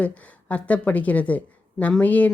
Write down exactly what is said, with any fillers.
அர்த்தப்படுகிறது. நம்மையே